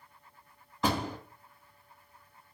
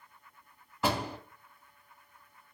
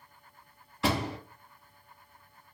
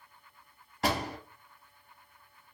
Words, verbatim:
(no speech)